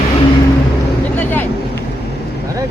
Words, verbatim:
કેટલા જાય?